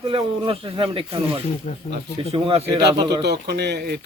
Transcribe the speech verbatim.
অন্য স্টেশনে আমি দেখানো শিশু আছে রাজনগর তো ওখানে